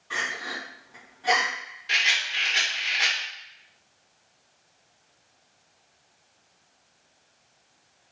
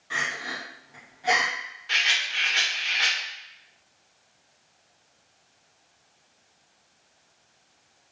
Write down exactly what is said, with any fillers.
(no speech)